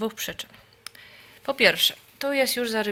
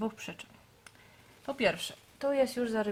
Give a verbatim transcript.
dwóch przyczyn. Po pierwsze, tu jest już zarysowane